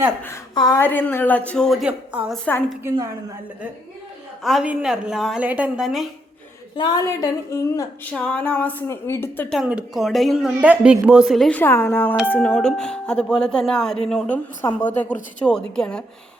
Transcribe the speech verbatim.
ആരെന്നുള്ള ചോദ്യം അവസാനിപ്പിക്കുന്നതാണ് നല്ലത്. ആ വിന്നർ ലാലേട്ടൻ തന്നെ. ലാലേട്ടൻ ഇന്ന് ഷാനവാസിനെ എടുത്തിട്ട് അങ്ങോട്ട് കൊടയുന്നുണ്ട്. ബിഗ് ബോസിൽ ഷാനവാസിനോടും അതുപോലെ തന്നെ ആര്യനോടും സംഭവത്തെക്കുറിച്ച് ചോദിക്കുകയാണ്.